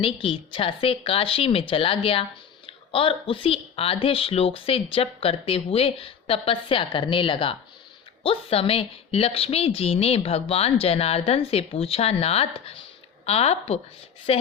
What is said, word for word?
की इच्छा से काशी में चला गया और उसी आधे श्लोक से जप करते हुए तपस्या करने लगा। उस समय लक्ष्मी जी ने भगवान जनार्दन से पूछा, नाथ, आप